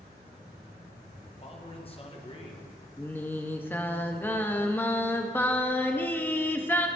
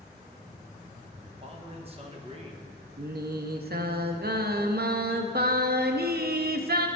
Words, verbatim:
Ni sa ga ma pa ni sa